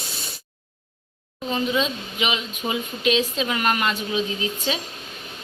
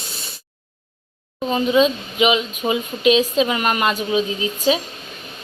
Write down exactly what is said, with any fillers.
বন্ধুরা জল ঝোল ফুটে এসছে, এবার মা মাছগুলো দিয়ে দিচ্ছে।